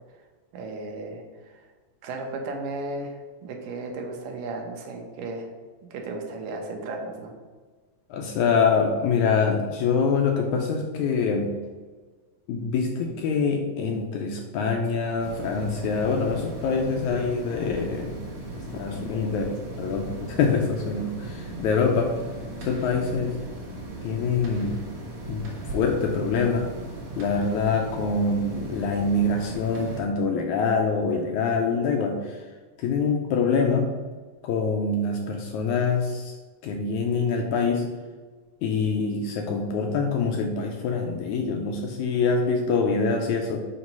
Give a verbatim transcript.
Eh, claro, cuéntame de qué te gustaría, no sé, en qué, qué te gustaría centrarnos, ¿no? O sea, mira, yo lo que pasa es que, viste que entre España, Francia, bueno, esos países ahí de Estados Unidos, de, perdón, de Estados Unidos, de Europa, esos países tienen un fuerte problema, la verdad, con la inmigración, tanto legal o ilegal, da igual. Tienen un problema con las personas que vienen al país y se comportan como si el país fuera de ellos. No sé si has visto videos y eso.